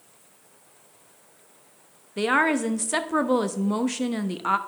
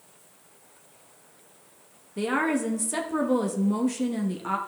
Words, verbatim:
They are as inseparable as motion and the